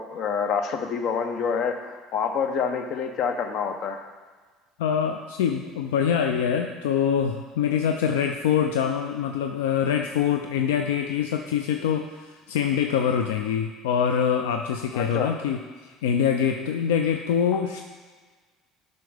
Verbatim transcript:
राष्ट्रपति भवन जो है वहाँ पर जाने के लिए क्या करना होता है? सी बढ़िया आइडिया है। तो मेरे हिसाब से रेड फोर्ट जाना, मतलब रेड फोर्ट, इंडिया गेट, ये सब चीज़ें तो सेम डे कवर हो जाएंगी। और आप जैसे कह रहे हो ना कि इंडिया गेट, तो इंडिया गेट तो